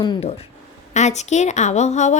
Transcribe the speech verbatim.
সুন্দর। আজকের আবহাওয়া